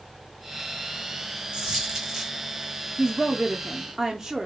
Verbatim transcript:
He's well rid of him, I am sure.